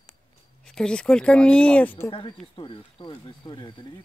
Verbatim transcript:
Скажи, сколько места. Расскажите историю. Что это за история? Это